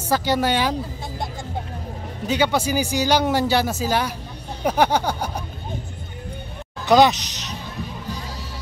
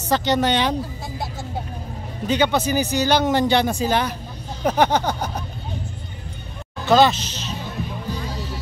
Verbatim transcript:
Sakyan na yan. Hindi ka pa sinisilang, nandyan na sila. Crush.